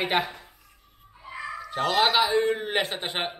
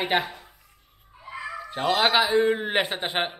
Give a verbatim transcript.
Trời ơi, aika yleistä tässä